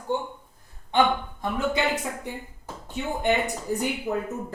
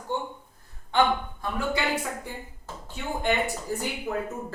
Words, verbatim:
को। अब हम लोग क्या लिख सकते हैं, Q H is equal to